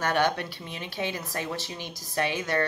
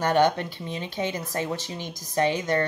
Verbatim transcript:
that up and communicate and say what you need to say. There